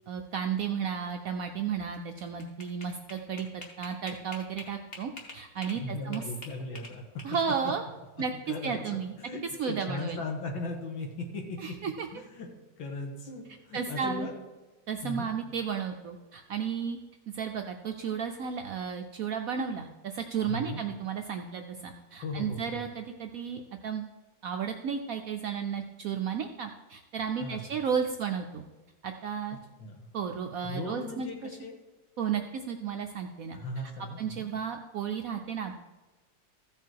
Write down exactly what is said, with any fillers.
अ, कांदे म्हणा, टमाटे म्हणा, त्याच्यामध्ये मस्त कढीपत्ता, तडका वगैरे टाकतो आणि त्याचा मला भूक मस्त लागली आता. हो, नक्कीच या खरंच तुम्ही. नक्कीच मी इतकं उद्या छान बनवेल. सांगताय ना तुम्ही. खरंच. तसं अजून मग? तसं मग हं. आम्ही ते बनवतो आणि जर बघा तो चिवडा झाला अ, चिवडा बनवला, तसा चुरमा नाही का हं. मी तुम्हाला सांगितला तसा हो, हो, आणि हो, जर हो. कधी-कधी आता आवडत नाही काही-काही जणांना चुरमा नाही का, तर आम्ही हां. त्याचे रोल्स बनवतो. आता अच्छा. हो, रो अ, रोल्स रोल्स म्हणजे म्हणजे कसे? कसे? हो, नक्कीच मी तुम्हाला सांगते ना. हां, हां. सांगा आपण ना. जेव्हा पोळी राहते ना